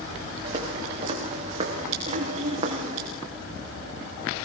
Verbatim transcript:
(no speech)